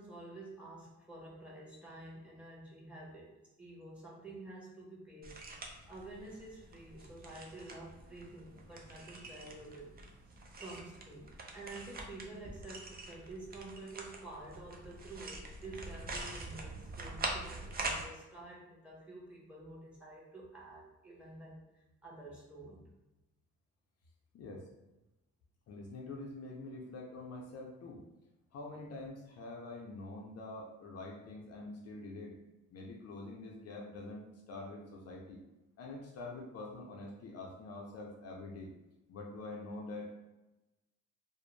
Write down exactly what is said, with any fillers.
always ask for a price, time, energy, habits, ego. Something has to be paid. Awareness is free. Society loves free things, but nothing valuable comes free. And until people accept that discomfort is part of the truth, this revolution needs to change. And they start with a few people who decide to act even when others don't. Yes, listening to this make me reflect on myself too. How many times have I known the right things and still delayed? Maybe closing this gap doesn't start with society, and it starts with personal honesty, asking ourselves every day, what do I know that